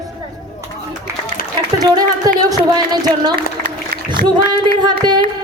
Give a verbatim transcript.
একটা জোরে হাততালি হোক শুভায়নের জন্য। শুভায়নের হাতে